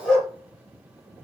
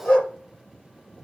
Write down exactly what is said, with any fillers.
(no speech)